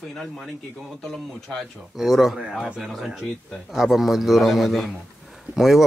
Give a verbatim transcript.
Final, Maninki, con todos los muchachos. Duro. Ah, pero no son chistes. Ah, pues muy duro, muy duro. Muy bueno.